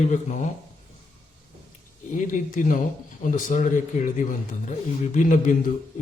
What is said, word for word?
ಬೇಕು ನಾವು ಈ ರೀತಿ ನಾವು ಒಂದು ಸರಳ ರೇಖೆ ಎಳೆದೀವಿ ಅಂತಂದ್ರೆ ಈ ವಿಭಿನ್ನ ಬಿಂದು